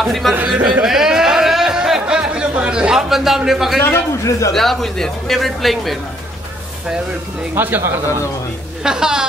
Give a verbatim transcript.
आखिरी मरहले में अब बंदा हमने पकड़ लिया। ज्यादा पूछ दे। Favourite playing met, favourite playing आज क्या पकड़